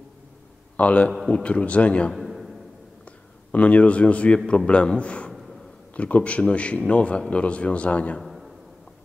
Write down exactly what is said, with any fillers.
ale utrudzenia. Ono nie rozwiązuje problemów, tylko przynosi nowe do rozwiązania.